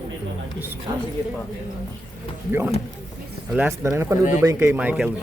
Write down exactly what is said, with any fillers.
Yun. Last na lang. Napanood ba yung kay Michael